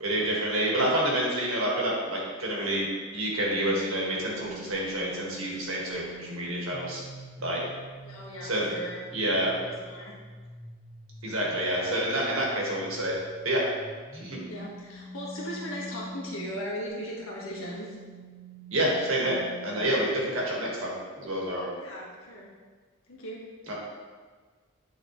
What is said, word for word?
really differently. But like fundamentally, you know, like, like, like generally U K and the U S, you know, they tend to watch the same show, tend to use the same social media channels. Like, so yeah, exactly, yeah. So in that in that case, I would say, but yeah. Yeah, same here. And uh, yeah, we'll definitely catch up next time as well as well. Uh,